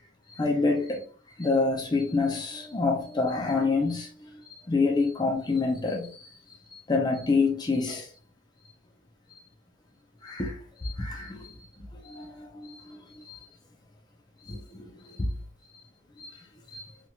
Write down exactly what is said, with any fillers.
I bet the sweetness of the onions really complemented the nutty cheese.